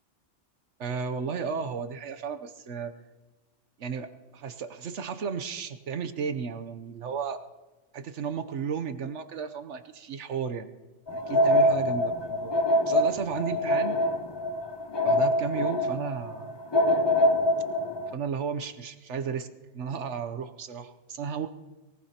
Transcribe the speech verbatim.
آه والله اه هو دي حقيقة فعلا، بس آه يعني حس... حاسسها حفلة مش هتتعمل تاني، او يعني اللي هو حتة ان هم كلهم يتجمعوا كده، فهم اكيد في حوار يعني، اكيد تعملوا حاجة جامدة في الموضوع. بس انا للاسف عندي امتحان بعدها بكام يوم، فانا فانا اللي هو مش مش مش عايز اريسك ان انا اروح بصراحة، بس انا هموت